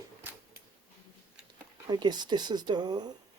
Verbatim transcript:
I guess this is the